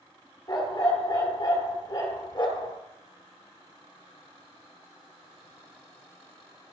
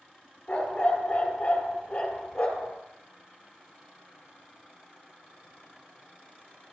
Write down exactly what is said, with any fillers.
(no speech)